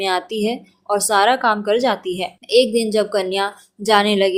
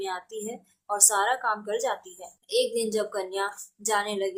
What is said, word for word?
में आती है और सारा काम कर जाती है। एक दिन जब कन्या जाने लगी